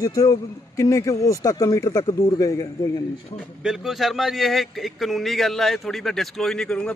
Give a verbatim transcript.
जिथे किन्ने के उस तक मीटर तक दूर गए गए गोलियां? बिल्कुल शर्मा जी, ये एक कानूनी गल है, थोड़ी मैं डिस्कलोज नहीं करूँगा।